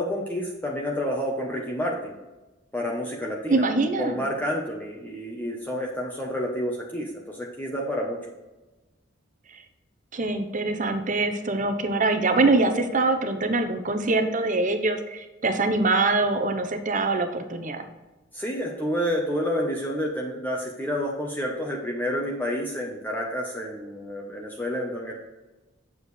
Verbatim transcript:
Con Kiss también han trabajado con Ricky Martin para música latina, con Marc Anthony, y, y son, están, son relativos a Kiss, entonces Kiss da para mucho. Qué interesante esto, ¿no? Qué maravilla. Bueno, ¿y has estado de pronto en algún concierto de ellos? ¿Te has animado o no se te ha dado la oportunidad? Sí, estuve, tuve la bendición de, de asistir a dos conciertos, el primero en mi país, en Caracas, en Venezuela, en donde